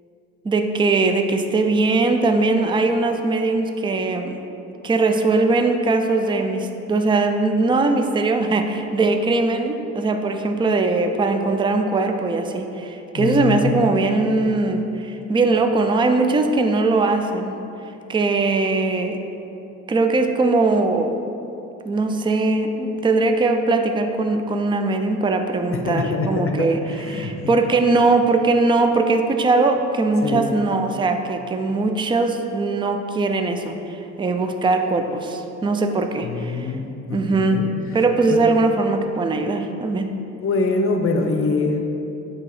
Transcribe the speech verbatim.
de que, de que esté bien. También hay unas mediums que, que resuelven casos de, mis, o sea, no de misterio, de crimen, o sea, por ejemplo, de, para encontrar un cuerpo y así. Que eso se me hace como bien, bien loco, ¿no? Hay muchas que no lo hacen, que creo que es como, no sé, tendría que platicar con, con una medium para preguntar, como que ¿por qué no? ¿Por qué no? Porque he escuchado que muchas Sí. no, o sea, que, que muchos no quieren eso, eh, buscar cuerpos. No sé por qué. Mm, Ujú. Pero pues es de alguna forma que pueden ayudar también. bueno, bueno, y